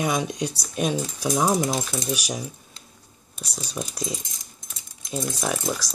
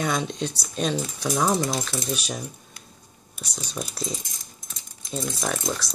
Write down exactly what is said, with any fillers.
and it's in phenomenal condition. This is what the inside looks